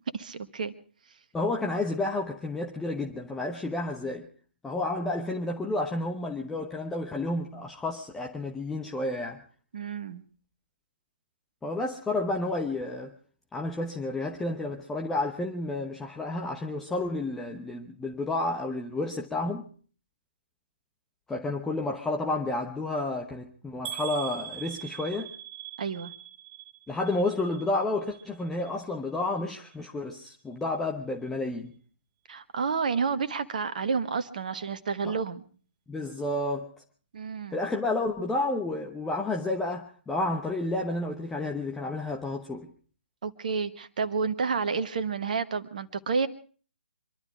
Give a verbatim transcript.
ماشي اوكي. فهو كان عايز يبيعها وكانت كميات كبيره جدا، فما عرفش يبيعها ازاي. فهو عمل بقى الفيلم ده كله عشان هم اللي يبيعوا الكلام ده ويخليهم اشخاص اعتماديين شويه يعني. امم. هو بس قرر بقى ان هو ي... عمل شويه سيناريوهات كده. انت لما تتفرجي بقى على الفيلم مش هحرقها، عشان يوصلوا لل... لل... للبضاعه او للورث بتاعهم. فكانوا كل مرحله طبعا بيعدوها كانت مرحله ريسك شويه، ايوه. لحد ما وصلوا للبضاعه بقى واكتشفوا ان هي اصلا بضاعه مش مش ورث، وبضاعه بقى ب... بملايين. اه يعني هو بيضحك ع- عليهم اصلا عشان آه، يستغلهم. بالظبط. في امم. الاخر بقى لقوا البضاعه و- وباعوها ازاي بقى؟ باعوها عن طريق اللعبه اللي انا قلت لك عليها دي، اللي كان عاملها طه دسوقي. اوكي، طب وانتهى على ايه الفيلم؟ نهاية طب منطقية؟